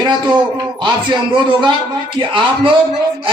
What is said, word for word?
मेरा तो आपसे अनुरोध होगा कि आप लोग